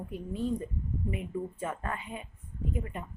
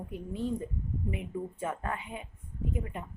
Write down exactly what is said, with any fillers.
की नींद में डूब जाता है। ठीक है बेटा।